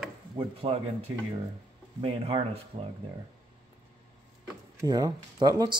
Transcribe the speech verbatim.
would plug into your main harness plug there. Yeah, that looks